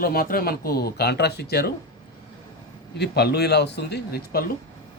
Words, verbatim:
లో మాత్రమే మనకు కాంట్రాస్ట్ ఇచ్చారు. ఇది పళ్ళు ఇలా వస్తుంది, రిచ్ పళ్ళు.